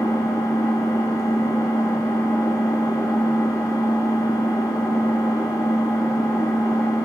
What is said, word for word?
(no speech)